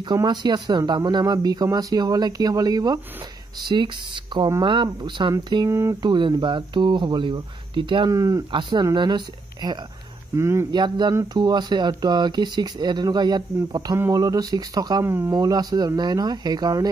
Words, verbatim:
comma c আছে তাৰ মানে আমাৰ b comma c হবলে কি হ'ব লাগিব six comma something two যেনিবা two হ'ব লাগিব তেতিয়া আছে জানো না ইয়াত জানো two আছে কি six এনেকুৱা ইয়াত প্ৰথম মৌলটো six থকা মৌল আছে জানো নাই নহয় সেই কাৰণে